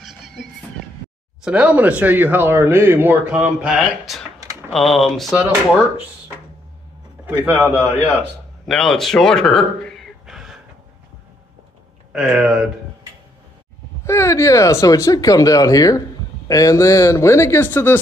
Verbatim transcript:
So now I'm going to show you how our new, more compact um, setup works. We found, uh, yes, now it's shorter. And, and yeah, so it should come down here. And then when it gets to this